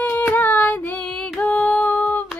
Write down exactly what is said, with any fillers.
Radhe Govind.